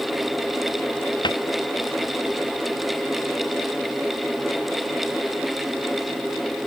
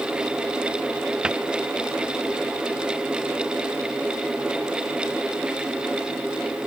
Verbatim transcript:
(no speech)